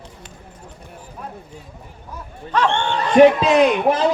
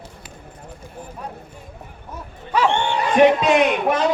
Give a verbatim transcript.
Safety.